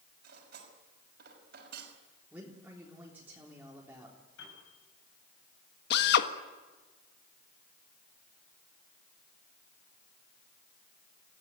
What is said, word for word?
What are you going to tell me all about?